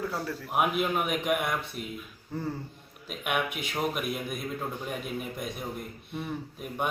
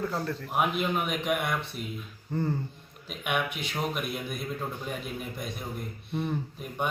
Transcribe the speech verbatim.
ਦਿਖਾਉਂਦੇ ਸੀ? ਹਾਂਜੀ, ਉਹਨਾਂ ਦਾ ਇੱਕ ਐਪ ਸੀ ਹੂੰ ਤੇ ਐਪ 'ਚ ਸ਼ੋਅ ਕਰੀ ਜਾਂਦੇ ਸੀ ਵੀ ਤੁਹਾਡੇ ਕੋਲ ਅੱਜ ਇੰਨੇ ਪੈਸੇ ਹੋ ਗਏ ਤੇ